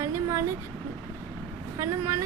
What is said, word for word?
Hanuman Hanuman